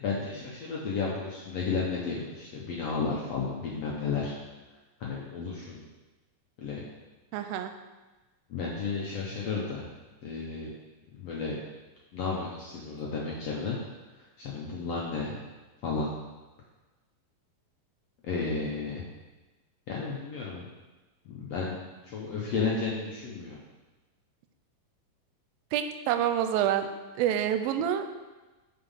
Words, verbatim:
Bence şaşırırdı ya bunun üstündekiler ne diye işte binalar falan bilmem neler. Hani oluşum bile Hı hı. bence şaşırırdı. Ee, böyle ne yapıyorsunuz siz burada demek yerine. İşte hani bunlar ne falan. Ee, yani bilmiyorum. Ben çok öfkeleneceğini düşünmüyorum. Peki tamam o zaman. Ee, bunu